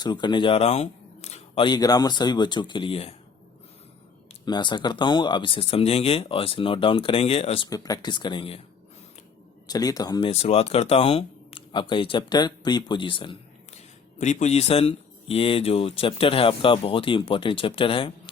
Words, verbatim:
शुरू करने जा रहा हूं और ये ग्रामर सभी बच्चों के लिए है। मैं आशा करता हूं आप इसे समझेंगे और इसे नोट डाउन करेंगे और इस पर प्रैक्टिस करेंगे। चलिए तो हम मैं शुरुआत करता हूं आपका ये चैप्टर प्रीपोजिशन। प्रीपोजिशन ये जो चैप्टर है आपका बहुत ही इम्पोर्टेंट चैप्टर है